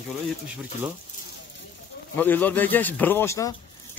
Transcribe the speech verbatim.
Kilo yetmish bir kilo. Eldor aka bir boshdan